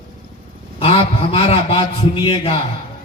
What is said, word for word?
आप हमारा बात सुनिएगा।